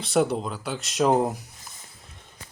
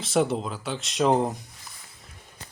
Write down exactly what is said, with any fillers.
Все добре. Так що